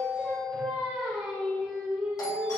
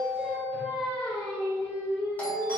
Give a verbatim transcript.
(no speech)